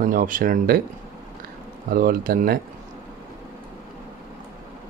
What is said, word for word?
എന്ന ഓപ്ഷൻ ഉണ്ട്. അതുപോലെ തന്നെ